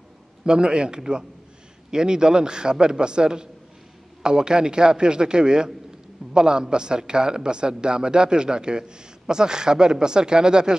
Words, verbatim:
ممنوعيان كردوا يعني دلن خبر بسر او كاني كا پیش دكوي بلان بسر كان بسر دامدا پیش ناكوي مثلا خبر بسر كان دا پیش